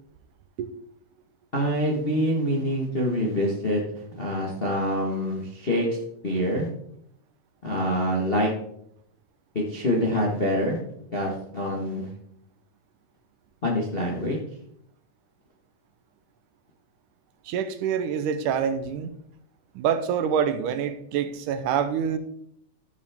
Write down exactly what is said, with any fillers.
I've been meaning to revisit uh, some Shakespeare, uh, like it should have better cast on on his language. Shakespeare is a challenging but so rewarding when it clicks. Have you